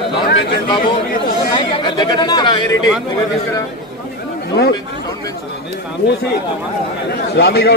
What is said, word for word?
బాబు దగ్గర తీసుకురా ఏ రెడ్డి దగ్గర తీసుకురా స్వామి